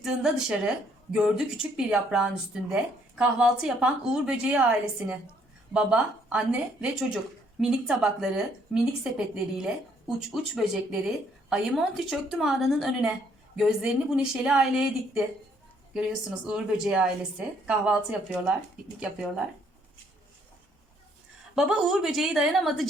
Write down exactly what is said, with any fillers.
Çıktığında dışarı gördü küçük bir yaprağın üstünde kahvaltı yapan Uğur Böceği ailesini. Baba, anne ve çocuk minik tabakları, minik sepetleriyle uç uç böcekleri Ayı Monty çöktü mağaranın önüne. Gözlerini bu neşeli aileye dikti. Görüyorsunuz Uğur Böceği ailesi kahvaltı yapıyorlar, piknik yapıyorlar. Baba Uğur Böceği dayanamadı,